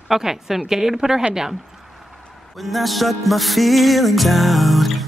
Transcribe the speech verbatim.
Okay, so get her to put her head down. When I shut my feelings out,